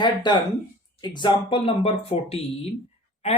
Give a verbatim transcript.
had done example number fourteen